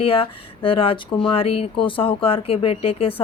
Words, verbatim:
राजकुमारी को साहूकार के बेटे के